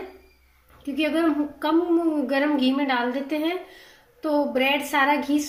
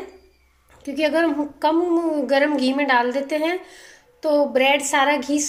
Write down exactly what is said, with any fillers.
क्योंकि अगर हम कम गर्म घी में डाल देते हैं तो ब्रेड सारा घी